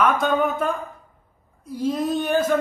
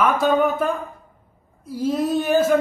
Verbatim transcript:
ఆ తర్వాత ఈ